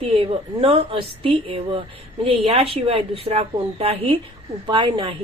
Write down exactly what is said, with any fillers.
एव, न अस्ति एव, म्हणजे याशिवाय दुसरा कोणताही उपाय नाही.